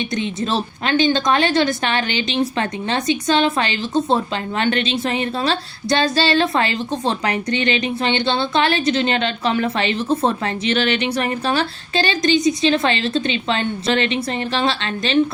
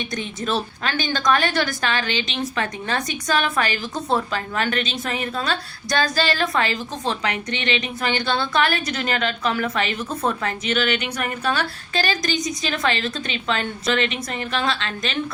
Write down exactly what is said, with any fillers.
Three zero. And இந்த காலேஜோட star ratings பார்த்தீங்கன்னா சிக்ஸால் ஃபைவுக்கு ஃபோர் பாயிண்ட் ஒன் ரேட்டிங்ஸ் வாங்கியிருக்காங்க. ஜஸ்டாயில் ஃபைவுக்கு ஃபோர் பாயிண்ட் த்ரீ ரேட்டிங்ஸ் வாங்கியிருக்காங்க. காலேஜ் ஜூனியா டாட் காமில் ஃபைவுக்கு ஃபோர் பாயிண்ட் ஜீரோ ரேட்டிங்ஸ் வாங்கியிருக்காங்க. Career three சிக்ஸ்டியில் ஃபைவுக்கு three point zero ratings வாங்கியிருக்காங்க. And then